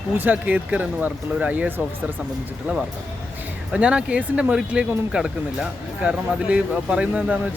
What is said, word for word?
പൂജ കേത്കർ എന്ന് പറഞ്ഞിട്ടുള്ള ഒരു ഐ എ എസ് ഓഫീസറെ സംബന്ധിച്ചിട്ടുള്ള വാർത്ത. ഞാൻ ആ കേസിൻ്റെ മെറിറ്റിലേക്കൊന്നും കടക്കുന്നില്ല. കാരണം അതിൽ പറയുന്നത് എന്താണെന്ന്